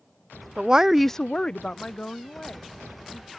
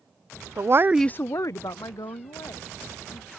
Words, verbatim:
But why are you so worried about my going away?